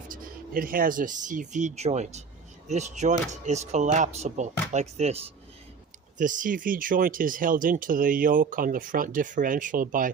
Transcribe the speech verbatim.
it has a C V joint. This joint is collapsible like this. The C V joint is held into the yoke on the front differential by